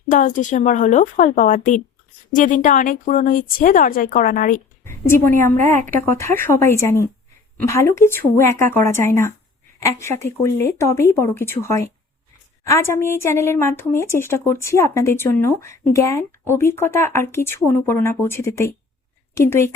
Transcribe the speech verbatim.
দশ ডিসেম্বর হলো ফল পাওয়ার দিন, যে দিনটা অনেক পুরনো ইচ্ছে দরজায় করা নাড়ে। জীবনে আমরা একটা কথা সবাই জানি, ভালো কিছু একা করা যায় না, একসাথে করলে তবেই বড় কিছু হয়। আজ আমি এই চ্যানেলের মাধ্যমে চেষ্টা করছি আপনাদের জন্য জ্ঞান, অভিজ্ঞতা আর কিছু অনুপ্রেরণা পৌঁছে দিতে। কিন্তু এই